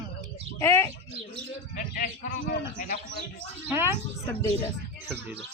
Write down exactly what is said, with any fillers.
Eh. Eh, eh, kalau nggak enak, eh, sedih dah. Sedih dah.